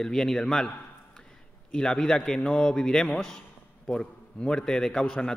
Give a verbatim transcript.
del bien y del mal, y la vida que no viviremos por muerte de causa natural